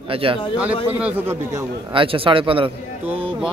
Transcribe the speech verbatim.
अच्छा साढ़े पंद्रह सौ का बिका वो। अच्छा साढ़े पंद्रह सौ तो